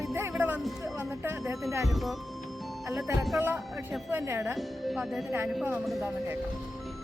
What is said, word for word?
ഇത് ഇവിടെ വന്ന് വന്നിട്ട് അദ്ദേഹത്തിൻ്റെ അനുഭവം, നല്ല തിരക്കുള്ള ഷെഫ് തന്നെയാണ്. അപ്പോൾ അദ്ദേഹത്തിൻ്റെ അനുഭവം നമുക്ക് ഇതാണെന്ന് കേൾക്കാം.